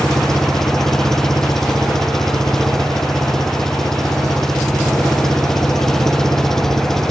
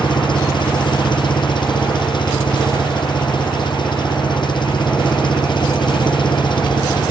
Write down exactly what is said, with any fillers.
(no speech)